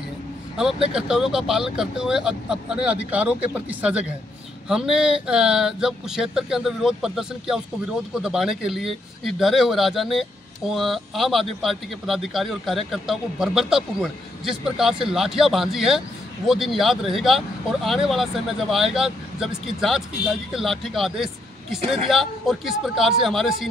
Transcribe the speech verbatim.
है। हम अपने कर्तव्यों का पालन करते हुए अपने अधिकारों के प्रति सजग हैं। हमने जब कुरुक्षेत्र के अंदर विरोध प्रदर्शन किया, उसको विरोध को दबाने के लिए इस डरे हुए राजा ने आम आदमी पार्टी के पदाधिकारी और कार्यकर्ताओं को बर्बरतापूर्वक जिस प्रकार से लाठियां भांजी है, वो दिन याद रहेगा। और आने वाला समय जब आएगा, जब इसकी जांच की जाएगी कि लाठी का आदेश किसने दिया और किस प्रकार से हमारे